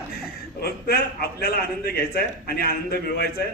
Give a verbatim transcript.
फक्त आपल्याला आनंद घ्यायचा आहे आणि आनंद मिळवायचा आहे.